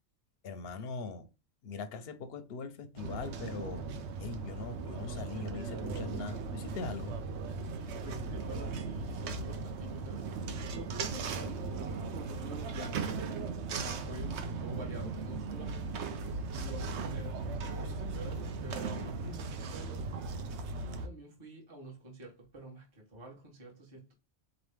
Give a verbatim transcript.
Hermano, mira que hace poco estuve el festival, pero ey, yo no, yo no salí, yo no hice muchas nada. ¿Tú hiciste algo? También fui a unos conciertos, pero más que todo al concierto, siento